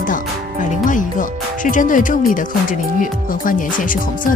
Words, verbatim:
道，而另外一个是针对重力的控制领域，更换年限是红色的。